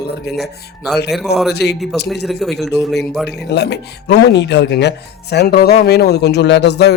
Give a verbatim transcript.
இருக்குங்க. நாலு டயருக்கும் average eighty percentage இருக்குது. வெஹிக்கிள் டோர் லைன் பாடி லைன் எல்லாமே ரொம்ப நீட்டாக இருக்குங்க. சாண்ட்ரோ தான் வேணும், அது கொஞ்சம் லேட்டஸ்ட் தான்